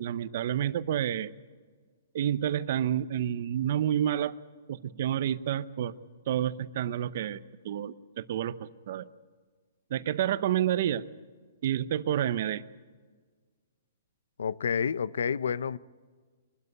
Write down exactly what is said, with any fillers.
Lamentablemente, pues Intel está en, en una muy mala posición ahorita por todo ese escándalo que, que tuvo, que tuvo los procesadores. ¿De qué te recomendaría? Irte por A M D. Ok, ok, bueno.